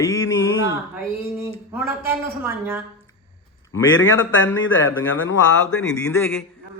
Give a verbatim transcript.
ਹੀ ਨਹੀਂ ਹੈ ਹੀ ਨਹੀਂ ਹੁਣ ਤਿੰਨ ਸਮਾਈਆਂ ਮੇਰੀਆਂ ਤਾਂ ਤਿੰਨ ਹੀ ਦੱਸਦੀਆਂ ਤੈਨੂੰ ਆਪਦੇ ਨਹੀਂ ਦੀਂਦੇਗੇ